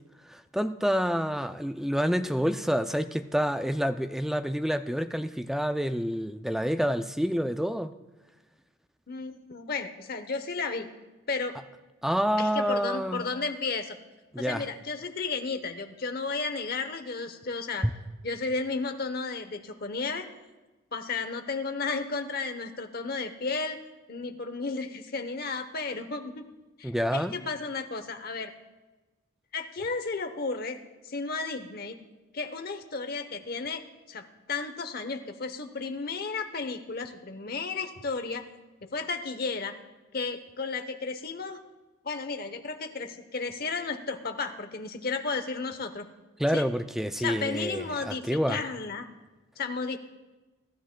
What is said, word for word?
Tanta lo han hecho bolsa, ¿sabes que está, es la, pe- es la película peor calificada del- de la década, del siglo, de todo? Mm, bueno, o sea, yo sí la vi, pero es que por dónde, por Ah, dónde empiezo. O sea, ya. mira, yo soy trigueñita, yo, yo no voy a negarlo, yo, yo, o sea, yo soy del mismo tono de, de Choconieve, o sea, no tengo nada en contra de nuestro tono de piel, ni por humilde que sea, ni nada, pero es Ya. que pasa una cosa, a ver, ¿a quién se le ocurre, sino a Disney, que una historia que tiene, o sea, tantos años, que fue su primera película, su primera historia, que fue taquillera, que con la que crecimos, bueno, mira, yo creo que creci- crecieron nuestros papás, porque ni siquiera puedo decir nosotros, ¿sí? Claro, porque O sea, sí, venir y eh, antigua. modificarla, o sea,